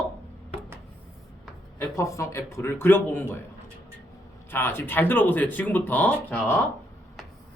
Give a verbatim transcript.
F합성 F를 그려보는 거예요. 자, 지금 잘 들어보세요. 지금부터. 자,